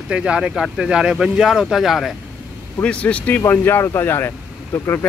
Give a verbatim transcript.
काटते जा रहे काटते जा रहे बंजार होता जा रहा है, पूरी सृष्टि बंजार होता जा रहा है। तो कृपया